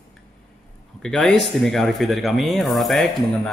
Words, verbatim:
Oke guys, demikian review dari kami Ronatech mengenai